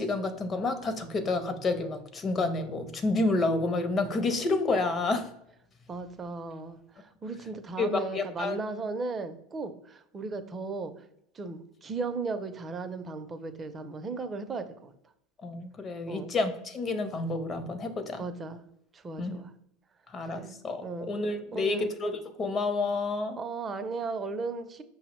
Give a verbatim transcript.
시간 같은 거 막 다 적혀있다가 갑자기 막 중간에 뭐 준비물 나오고 막 이러면 난 그게 싫은 거야. 맞아. 우리 진짜 그게 막 다음에 다 약간 만나서는 꼭 우리가 더 좀 기억력을 잘하는 방법에 대해서 한번 생각을 해봐야 될 것 같다. 어 그래 어, 잊지 않고 챙기는 방법으로 한번 해보자. 맞아. 좋아, 응, 좋아. 그래. 알았어. 응. 오늘 내 얘기 오늘, 들어줘서 고마워. 어, 아니야. 얼른 씻